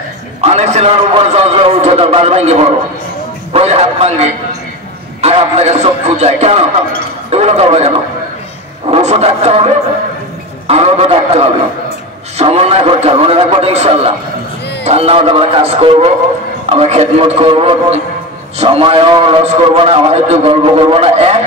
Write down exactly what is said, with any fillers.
অনেক ছেলের উপর জজরা উঠে তার বাস ভাঙে বড় ওই হাত ভাঙে আর আপনাকে চক্ষু যায় কেন এগুলো করবে কেন হুশও থাকতে হবে আনন্দ থাকতে হবে সমন্বয় করতে হবে মনে রাখবো ইনশাল্লাহ ঠান্ডা মতো আমরা কাজ করবো আমরা খেদমত করবো সময়ও লস করবো না হয়তো গল্প করবো না এক